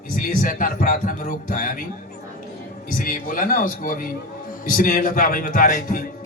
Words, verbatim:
इसलिए शैतान प्रार्थना में रोकता है। अभी इसलिए बोला ना उसको, अभी स्नेहलता भाई बता रही थी